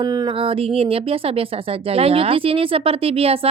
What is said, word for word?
uh, dingin ya, biasa-biasa saja. Lanjut ya. Di sini seperti biasa